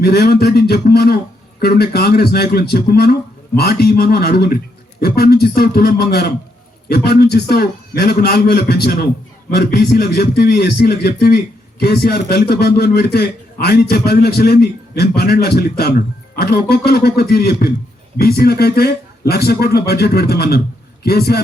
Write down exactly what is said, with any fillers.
మీ రేవంత్ రెడ్డిని చెప్పుమాను, ఇక్కడ ఉండే కాంగ్రెస్ నాయకులను చెప్పుమాను, మాట ఇవ్వమను అని అడుగుండ్రి. ఎప్పటి నుంచి ఇస్తావు తులం బంగారం, ఎప్పటి నుంచి ఇస్తావు నెలకు నాలుగు వేల పెన్షన్? మరి బీసీలకు చెప్తేవి, ఎస్సీలకు చెప్తేవి, కేసీఆర్ దళిత బంధు అని పెడితే ఆయన ఇచ్చే పది లక్షలేంది, నేను పన్నెండు లక్షలు ఇస్తా అన్నాడు. అట్లా ఒక్కొక్కరు ఒక్కొక్క తీరు చెప్పింది. బీసీలకైతే లక్ష కోట్ల బడ్జెట్ పెడతామన్నారు. కేసీఆర్